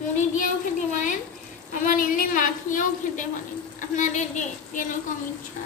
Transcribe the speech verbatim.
মুড়ি দিয়েও খেতে পারেন, আবার এমনি মাখিয়েও খেতে পারেন, আপনাদের যে যেরকম ইচ্ছা।